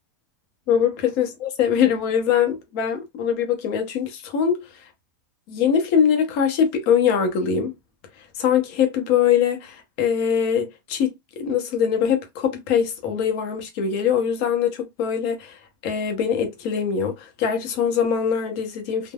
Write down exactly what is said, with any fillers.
Robert Pattinson'ı severim, o yüzden ben ona bir bakayım. Ya çünkü son yeni filmlere karşı hep bir ön yargılıyım. Sanki hep bir böyle eee cheat, nasıl denir, böyle hep copy paste olayı varmış gibi geliyor. O yüzden de çok böyle eee, beni etkilemiyor. Gerçi son zamanlarda izlediğim